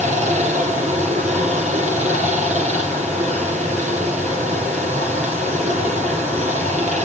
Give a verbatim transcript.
(no speech)